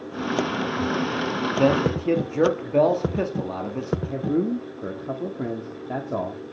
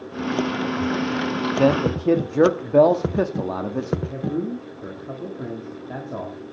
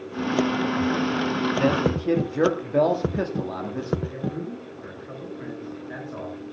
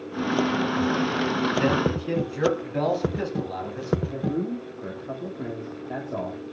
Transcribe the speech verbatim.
Then the kid jerked Belle's pistol out of its... A room for a couple of friends, that's all.